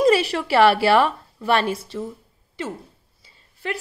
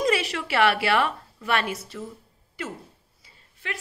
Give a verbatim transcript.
Ratio क्या आ गया, one is to to. फिर